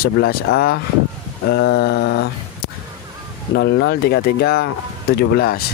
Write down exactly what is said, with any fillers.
sebelas A eh, nol nol tiga tiga tujuh belas.